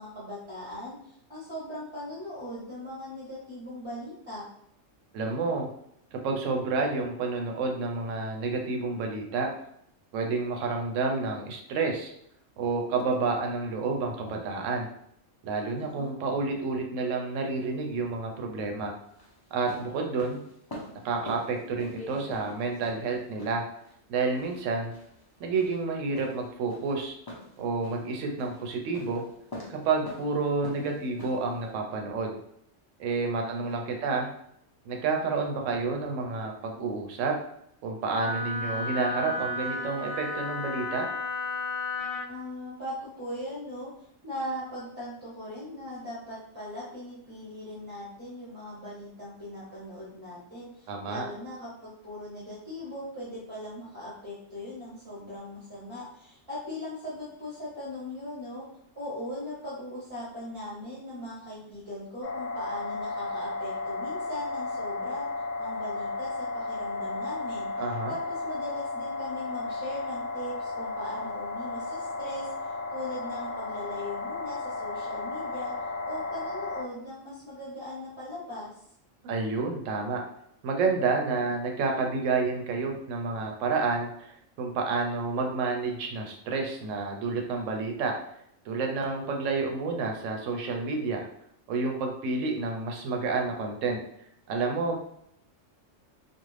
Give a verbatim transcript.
mga kabataan ang sobrang panonood ng mga negatibong balita. Alam mo, kapag sobra yung panonood ng mga negatibong balita, pwedeng makaramdam ng stress o kababaan ng loob ang kabataan, lalo na kung paulit-ulit na lang naririnig yung mga problema. At bukod doon, nakakaapekto rin ito sa mental health nila dahil minsan nagiging mahirap mag-focus o mag-isip ng positibo kapag puro negatibo ang napapanood. Eh, matanong lang kita, nagkakaroon ba kayo ng mga pag-uusap kung paano ninyo hinaharap ang ganitong epekto ng balita? Ah, bago po yan, no, napagtanto ko rin na dapat pala pinipili rin natin yung mga balitang pinapanood natin. Lalo Tama? na kapag puro negatibo, pwede palang makaapekto yun ng sobrang masama. At bilang sagot po sa tanong yun, no, oo, napag-uusapan namin ng mga kaibigan ko kung paano nakakaapekto minsan ng sobra ang balita sa pakiramdam namin. Aha. Tapos madalas din kami mag-share ng tips kung paano umiwas sa stress tulad ng paglalayo muna sa social media o panonood ng mas magagaan na palabas. Ayun, tama. Maganda na nagkakabigayan kayo ng mga paraan kung paano mag-manage ng stress na dulot ng balita, tulad ng paglayo muna sa social media o yung pagpili ng mas magaan na content. Alam mo,